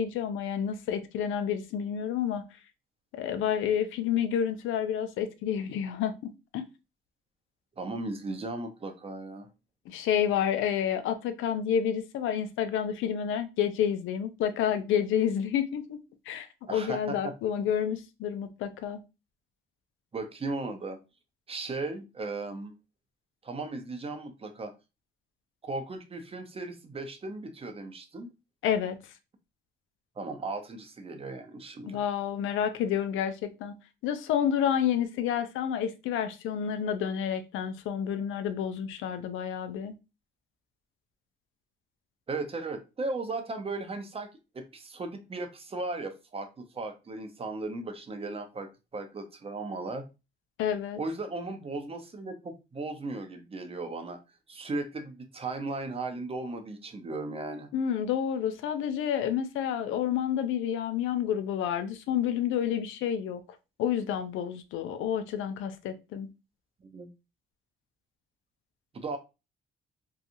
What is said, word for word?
ama yani nasıl etkilenen birisi bilmiyorum ama e, var, e, filmi görüntüler biraz etkileyebiliyor. Tamam, izleyeceğim mutlaka ya. Şey var, e, Atakan diye birisi var Instagram'da film öner. Gece izleyin. Mutlaka gece izleyin. O geldi aklıma. Görmüşsündür mutlaka. Bakayım ona da. Şey, em, tamam, izleyeceğim mutlaka. Korkunç bir film serisi beşte mi bitiyor demiştin? Evet. Tamam, altıncısı geliyor yani şimdi. Wow, merak ediyorum gerçekten. Bir de Son Durağın yenisi gelse ama eski versiyonlarına dönerekten son bölümlerde bozmuşlardı bayağı bir. Evet, evet. De o zaten böyle hani sanki episodik bir yapısı var ya, farklı farklı insanların başına gelen farklı farklı travmalar. O Evet. yüzden onun bozması bile çok bozmuyor gibi geliyor bana. Sürekli bir timeline halinde olmadığı için diyorum yani. Hmm, doğru. Sadece mesela ormanda bir yamyam grubu vardı. Son bölümde öyle bir şey yok. O yüzden bozdu. O açıdan kastettim. Bu da